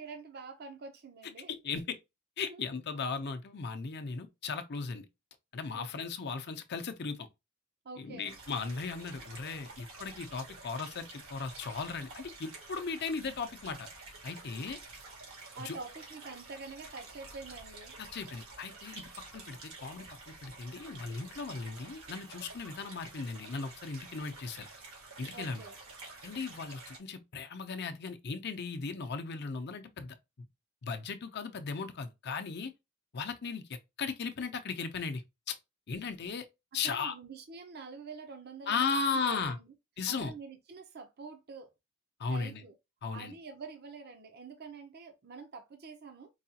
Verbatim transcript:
చేయడానికి బాగా పనికొచ్చిందండి. ఏండి ఎంత దారుణం అంటే మా అన్నయ్య నేను చాలా క్లోజ్ అండి. అంటే మా ఫ్రెండ్స్, వాళ్ళ ఫ్రెండ్స్ కలిసే తిరుగుతాం. ఓకే. ఏండి మా అన్నయ్య అన్నాడు, "ఒరేయ్! ఇప్పటికి ఈ టాపిక్ ఆరోసారి చెప్పావురా చాలురా" అని. అంటే ఎప్పుడు మీట్ అయిన ఇదే టాపిక్ మాట. అయితే ఆ జో టాపిక్ మీకు అంతగనగా టచ్ అయిపోయిందండి. టచ్ అయిపోయింది. అయితే ఇది పక్కన పెడితే, కామెడీ పక్కన పెడితే అండి, వాళ్ళ ఇంట్లో వాళ్ళండి నన్ను చూసుకునే విధానం మారిపోయిందండి. నన్ను ఒకసారి ఇంటికి ఇన్వైట్ చేశారు. ఇంటికెళ్ళాను. ఓకే. ఏండి వాళ్ళు చూపించే ప్రేమ గాని, అది గాని ఏంటండి ఇది నాలుగు వేల రెండు వందలు అంటే పెద్ద బడ్జెటు కాదు, పెద్ద అమౌంట్ కాదు. కానీ వాళ్ళకి నేను ఎక్కడికెళ్ళిపోయానంటే అక్కడికెళ్ళిపోయానండి. ఏంటంటే అక్కడ చా ఈ విషయం నాలుగు వేల రెండు వందలు మీరు ఇచ్చింది ఆ! కదండీ! నిజం. అక్కడ మీరిచ్చిన సపోర్ట్, అవునండి. హెల్ప్ అది అవునండి. ఎవ్వరు ఇవ్వలేరండి. ఎందుకనంటే మనం తప్పు చేశాము.